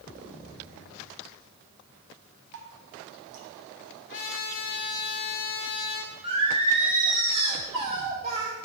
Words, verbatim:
(no speech)